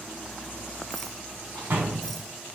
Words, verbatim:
(no speech)